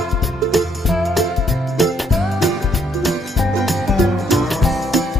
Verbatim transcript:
(no speech)